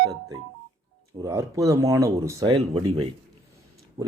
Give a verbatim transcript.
ஒரு அற்புதமான ஒரு செயல் வடிவை ஒரு